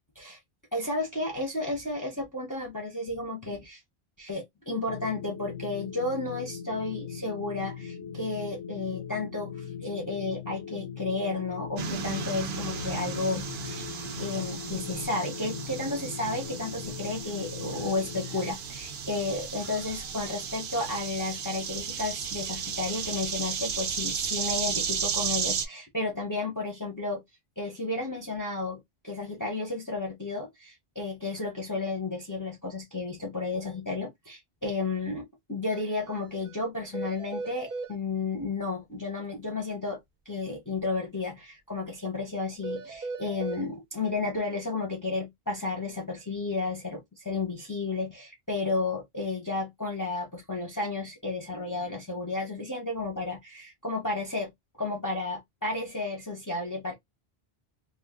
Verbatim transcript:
Eh, ¿Sabes qué? Eso, ese, ese punto me parece así como que eh, importante porque yo no estoy segura que eh, tanto eh, eh, hay que creer, ¿no? O que tanto es como que algo eh, que se sabe, que, que tanto se sabe, que tanto se cree que, o, o especula. Eh, entonces, con respecto a las características de Sagitario que mencionaste, pues sí, sí me identifico con ellas. Pero también, por ejemplo, eh, si hubieras mencionado que Sagitario es extrovertido, eh, que es lo que suelen decir las cosas que he visto por ahí de Sagitario, em, yo diría como que yo personalmente mm, no, yo no me, yo me siento que introvertida, como que siempre he sido así, em, mi de naturaleza como que querer pasar desapercibida, ser, ser invisible, pero eh, ya con la, pues con los años he desarrollado la seguridad suficiente como para, como para ser, como para parecer sociable,